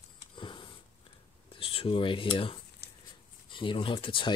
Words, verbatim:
this tool right here, and you don't have to tighten